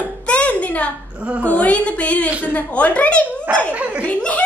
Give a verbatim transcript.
എന്തിനാ കോഴിന്ന് പേര് വെക്കുന്നത്? ഓൾറെഡി ഉണ്ട്.